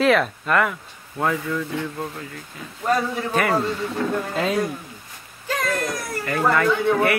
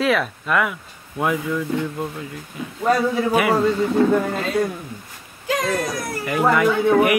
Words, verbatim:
Tia, ha? One, two, three, four, five, six, seven, eight, nine, eight.